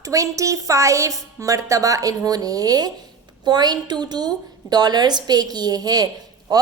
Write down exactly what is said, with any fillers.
पच्चीस मरतबा इन्होंने पॉइंट टू टू डॉलर्स पे किए हैं